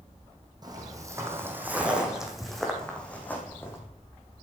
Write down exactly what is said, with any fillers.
(no speech)